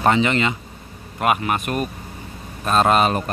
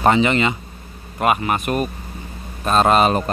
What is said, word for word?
panjang ya, telah masuk ke arah lokasi.